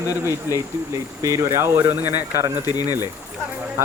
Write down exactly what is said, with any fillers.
എന്തൊരു wait light light പേര് പറയാം, ആ ഓരോന്നിങ്ങനെ കറങ്ങി തിരിയണില്ലേ.